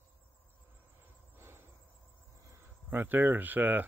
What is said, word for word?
Right there is uh,